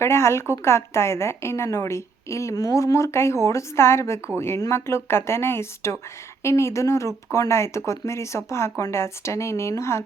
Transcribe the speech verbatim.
ಕಡೆ ಅಲ್ಲಿ ಕುಕ್ ಆಗ್ತಾ ಇದೆ. ಇನ್ನು ನೋಡಿ ಇಲ್ಲಿ ಮೂರು ಮೂರು ಕೈ ಓಡಿಸ್ತಾ ಇರಬೇಕು. ಹೆಣ್ಮಕ್ಳು ಕತೆನೇ ಇಷ್ಟು. ಇನ್ನು ಇದನ್ನು ರುಬ್ಕೊಂಡಾಯಿತು. ಕೊತ್ತಂಬರಿ ಸೊಪ್ಪು ಹಾಕ್ಕೊಂಡೆ ಅಷ್ಟೇ, ಇನ್ನೇನು ಹಾಕಿ